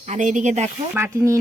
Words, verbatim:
আর এদিকে দেখো বাটি নিয়ে